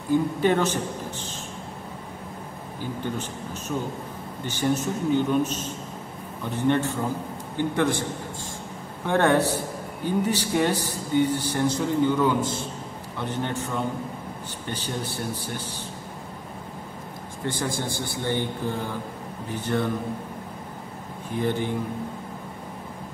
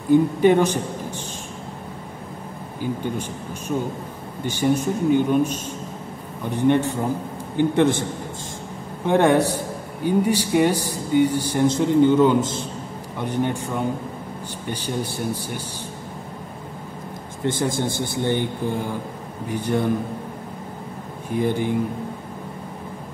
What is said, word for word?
interoceptors. Interoceptors. So the sensory neurons originate from interoceptors, whereas in this case these sensory neurons originate from special senses. Special senses like uh, vision, hearing,